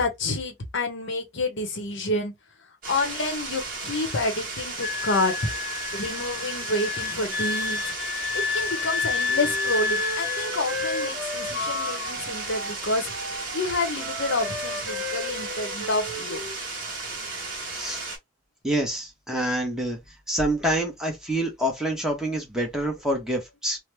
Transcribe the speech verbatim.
touch it and make a decision. Online, you keep addicting to cart, removing, waiting for deals. It can become endless scrolling. I think offline makes decision making simpler because you have limited options physically in front of you. Yes, and uh, sometimes I feel offline shopping is better for gifts.